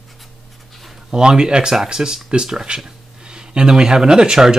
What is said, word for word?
along the x-axis, this direction. And then we have another charge